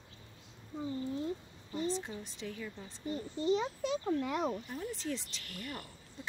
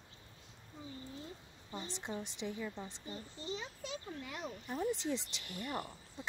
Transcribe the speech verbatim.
Mommy. Bosco, stay here, Bosco. He, he looks like a mouse. I want to see his tail. Look.